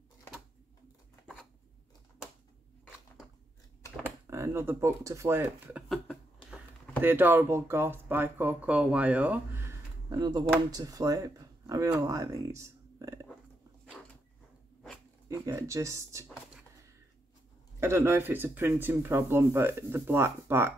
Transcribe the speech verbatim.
Another book to flip. The Adorable Goth by Coco Y O. Another one to flip. I really like these. But you get just... I don't know if it's a printing problem, but the black back